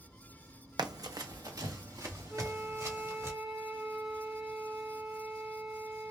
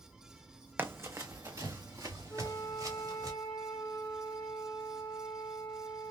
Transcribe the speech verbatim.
(no speech)